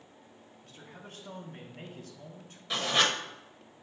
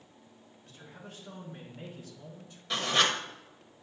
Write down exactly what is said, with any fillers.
Mister Heatherstone may make his own terms.